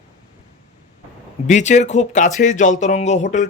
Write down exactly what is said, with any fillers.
বিচের খুব কাছেই জলতরঙ্গ হোটেল